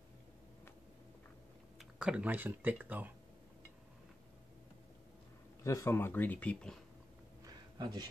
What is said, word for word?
Cut it nice and thick though. This is for my greedy people. I'll just